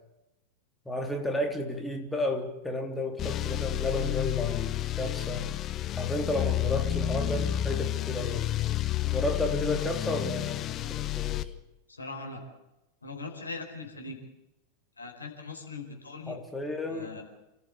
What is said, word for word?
وعارف انت الاكل بالايد بقى والكلام ده، وتحط مثلا لبن رايب على الكبسه. عارف انت لو ما جربتش الحوار ده فايتك كتير قوي. جربت قبل كده الكبسه ولا ما جربتهاش؟ بصراحة لا، أنا ما جربتش أي أكل خليجي. أكلت مصري وإيطالي. حرفيا آه،